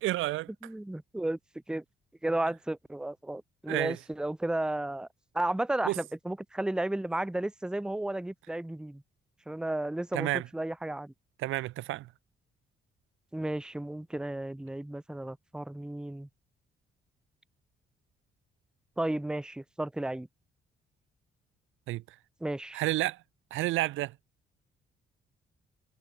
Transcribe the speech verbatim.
ايه رايك؟ بس كده كده واحد صفر بقى خلاص، ماشي ماشي. لو كده. عامة احنا بص. انت ممكن تخلي اللعيب اللي معاك ده لسه زي ما هو، وانا اجيب لعيب جديد عشان انا لسه ما وصلتش تمام. لاي حاجة عندي. تمام اتفقنا. ماشي، ممكن اللعيب مثلا اختار مين؟ طيب ماشي، اخترت لعيب. طيب. هل ماشي. اللاعب هل اللاعب ده